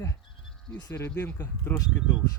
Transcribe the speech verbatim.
І серединка трошки довша.